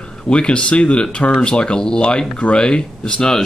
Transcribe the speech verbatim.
we can see that it turns like a light gray. It's not as